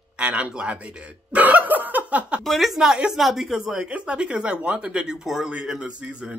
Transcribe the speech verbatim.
And I'm glad they did. But it's not, it's not because like, it's not because I want them to do poorly in the season.